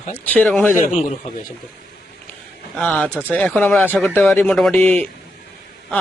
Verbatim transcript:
সেরকম হয়ে যাবে, এরকম গরু হবে। আচ্ছা আচ্ছা, এখন আমরা আশা করতে পারি মোটামুটি